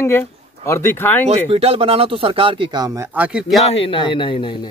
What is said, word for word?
और दिखाएंगे। हॉस्पिटल बनाना तो सरकार की काम है, आखिर क्या? नहीं नहीं नहीं नहीं, नहीं।